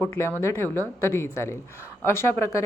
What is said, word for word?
पुटल्यामध्ये ठेवलं तरीही चालेल. अशा प्रकारे